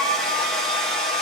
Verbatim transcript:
(no speech)